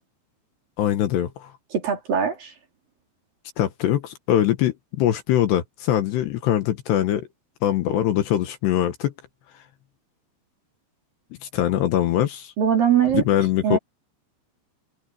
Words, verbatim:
Ayna da yok. Kitaplar. Kitap da yok. Öyle bir boş bir oda. Sadece yukarıda bir tane lamba var. O da çalışmıyor artık. İki tane adam var. Bu Biri adamların mermi işi